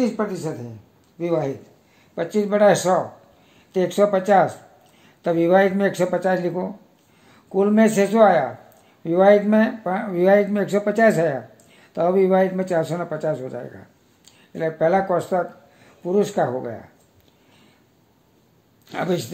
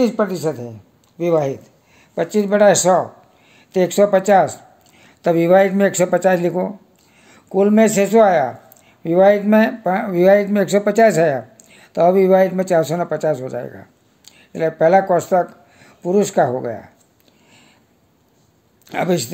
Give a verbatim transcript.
पच्चीस प्रतिशत है विवाहित, पच्चीस बटा सौ तो एक सौ पचास, तब विवाहित में एक सौ पचास लिखो। कुल में छः सौ आया, विवाहित में विवाहित में एक सौ पचास आया, तो अविवाहित में चार सौ ना पचास हो जाएगा। એટલે पहला कोष्टक पुरुष का हो गया। अब इस